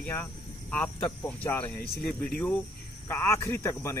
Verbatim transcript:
आप तक पहुंचा रहे हैं, इसलिए वीडियो का आखिरी तक बने।